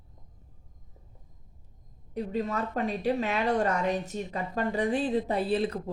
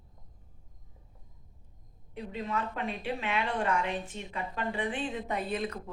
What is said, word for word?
இப்படி மார்க் பண்ணிவிட்டு மேலே ஒரு அரை இன்ச்சு கட் பண்ணுறது இது தையலுக்கு